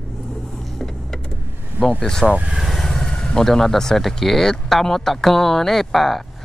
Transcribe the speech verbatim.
Bom, pessoal, não deu nada certo aqui. Eita, motocão, epa!